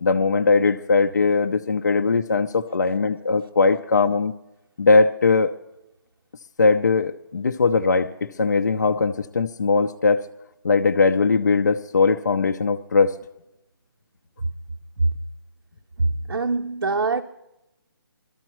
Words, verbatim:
The moment I did felt uh, this incredibly sense of alignment, a quiet calm that uh, said uh, this was a right. It's amazing how consistent small steps like that gradually build a solid foundation of trust. And that